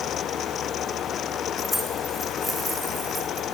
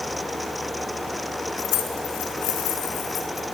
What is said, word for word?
(no speech)